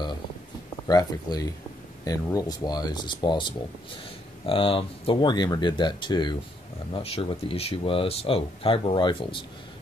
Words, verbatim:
uh, graphically and rules-wise as possible. Um, the Wargamer did that too. I'm not sure what the issue was. Oh, Kyber rifles.